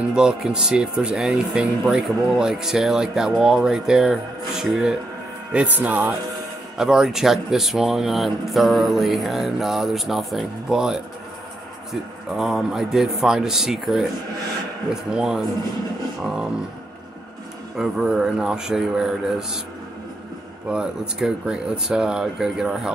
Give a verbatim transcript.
and look and see if the's anything breakable, like say like that wall right there, shoot it. It's not. I've already checked this one um, thoroughly, and uh, there's nothing, but um, I did find a secret with one um, over, and I'll show you where it is. But let's go. Let's uh, go get our help.